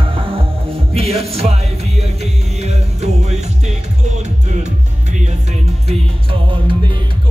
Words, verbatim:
Wir zwei, wir gehen durch dick und dünn, wir sind wie Tonic.